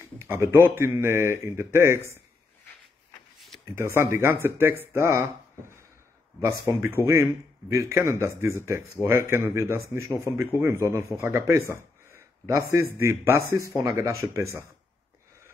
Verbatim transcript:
Aber dort in, äh, in der Text, interessant, die ganze Text da, was von Bikurim, wir kennen das, diese Text. Woher kennen wir das? Nicht nur von Bikurim, sondern von Chag Pesach. Das ist die Basis von Haggadah shel Pesach.